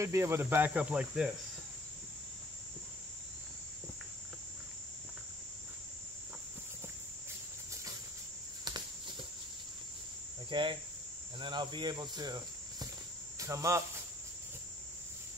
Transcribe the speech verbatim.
Should be able to back up like this. Okay, and then I'll be able to come up